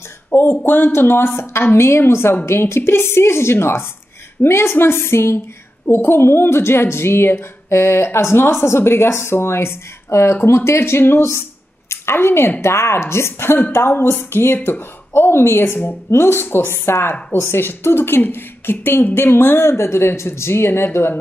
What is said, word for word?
ou o quanto nós amemos alguém que precise de nós. Mesmo assim, o comum do dia a dia, eh, as nossas obrigações, eh, como ter de nos alimentar, de espantar um mosquito, ou mesmo nos coçar, ou seja, tudo que, que tem demanda durante o dia, né, do